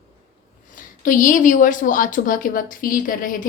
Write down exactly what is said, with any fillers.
तो ये व्यूअर्स वो आज सुबह के वक्त फील कर रहे थे।